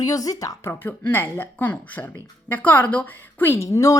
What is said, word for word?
curiosità proprio nel conoscervi, d'accordo? Quindi non